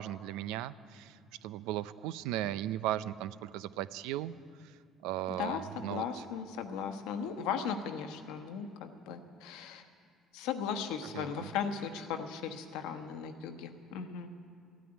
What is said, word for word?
важно для меня, чтобы было вкусное, и неважно там, сколько заплатил. Э, Да, но вот согласна, согласна. Ну, важно, конечно, ну, как бы соглашусь с как вами. Во бы Франции очень хорошие рестораны на юге. Мгм.